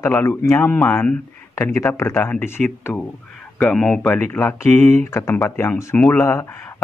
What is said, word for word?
terlalu nyaman dan kita bertahan di situ, gak mau balik lagi ke tempat yang semula